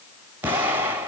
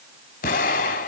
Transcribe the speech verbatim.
(no speech)